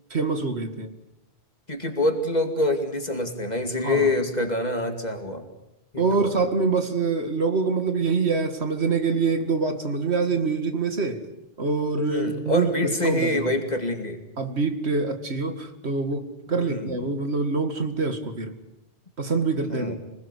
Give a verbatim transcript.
Famous हो गए थे। क्योंकि बहुत लोग हिंदी समझते हैं ना, इसीलिए हाँ, उसका गाना अच्छा हुआ, हिट और हुआ। साथ में बस लोगों को मतलब यही है, समझने के लिए एक दो बात समझ में आ जाए म्यूजिक में से, और हम्म, और म्यूजिक बीट अच्छा से होना ही चाहिए। वाइब कर लेंगे। अब बीट अच्छी हो तो वो कर लेते हैं, हम्म। वो मतलब लोग सुनते हैं उसको फिर, पसंद भी करते हैं हाँ। लोग।